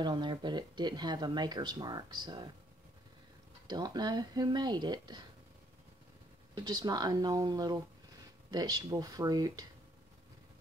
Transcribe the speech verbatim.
on there, but it didn't have a maker's mark, so don't know who made it. Just my unknown little vegetable fruit